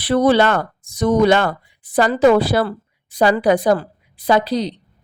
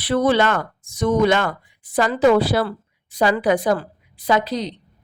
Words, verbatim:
శూల శూల సంతోషం సంతసం సఖి